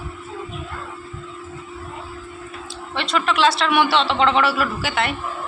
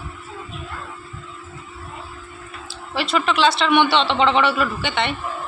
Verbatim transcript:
ওই ছোট্ট ক্লাসটার মধ্যে অত বড় বড় এগুলো ঢুকে তাই